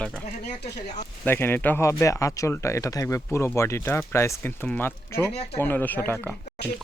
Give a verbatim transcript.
টাকা। দেখেন এটা হবে আঁচলটা, এটা থাকবে পুরো বডিটা, প্রাইস কিন্তু মাত্র পনেরোশো টাকা।